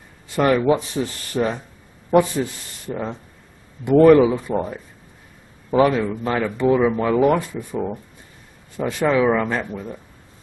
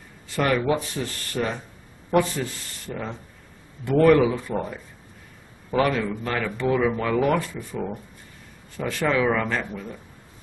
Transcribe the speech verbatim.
So what's this, uh, what's this uh, boiler look like? Well, I've never made a boiler in my life before, so I'll show you where I'm at with it.